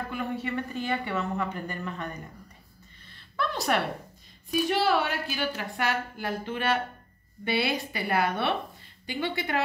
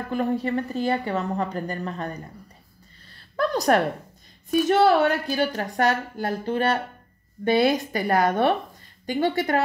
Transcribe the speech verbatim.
cálculos en geometría que vamos a aprender más adelante. Vamos a ver, si yo ahora quiero trazar la altura de este lado, tengo que trabajar